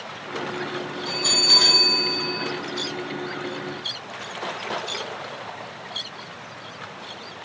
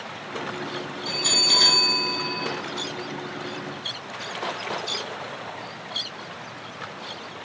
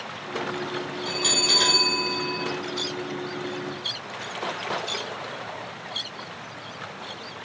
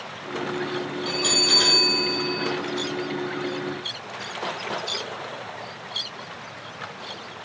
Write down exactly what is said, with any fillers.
(no speech)